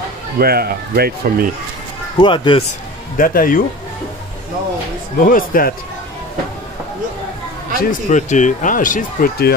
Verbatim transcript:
Where? Wait for me. Who are this? That are you? No. It's Who is that? She's pretty. Ah, she's pretty.